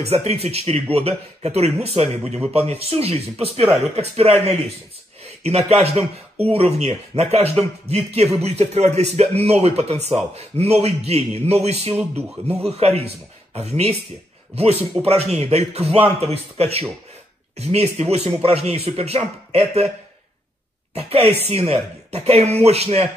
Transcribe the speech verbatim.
за тридцать четыре года, которые мы с вами будем выполнять всю жизнь по спирали, вот как спиральная лестница. И на каждом уровне, на каждом витке вы будете открывать для себя новый потенциал, новый гений, новую силу духа, новую харизму. А вместе восемь упражнений дают квантовый скачок. Вместе восемь упражнений суперджамп – это такая синергия, такая мощная